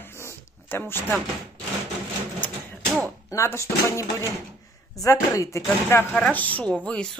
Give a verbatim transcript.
Потому что, ну, надо, чтобы они были закрыты. Когда хорошо высушат,